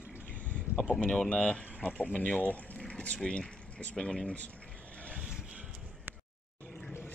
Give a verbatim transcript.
I'll put manure in there, I'll put manure between the spring onions.